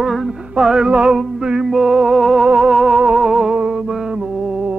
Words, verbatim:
I love thee more than all.